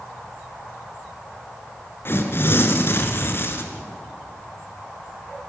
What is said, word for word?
(no speech)